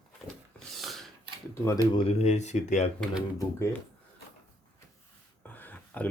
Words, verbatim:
তোমাদের বলি হয়ে শীতে এখন আমি বুকে